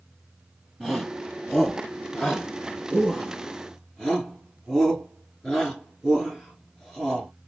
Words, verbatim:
(no speech)